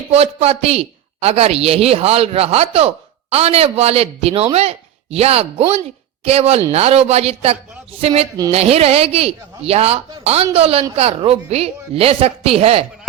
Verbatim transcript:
पहुंच पाती। अगर यही हाल रहा तो आने वाले दिनों में यह गूंज केवल नारोबाजी तक सीमित नहीं रहेगी, यह आंदोलन का रूप भी ले सकती है।